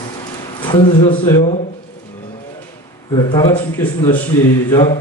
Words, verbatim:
잘 드셨어요? 네, 다 같이 읽겠습니다. 시작.